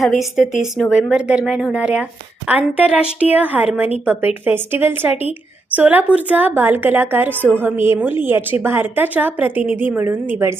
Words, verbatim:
अठ्ठावीस ते तीस नोव्हेंबर दरम्यान होणाऱ्या आंतरराष्ट्रीय हार्मनी पपेट फेस्टिवलसाठी सोलापूरचा बालकलाकार सोहम येमूल याची भारताच्या प्रतिनिधी म्हणून निवड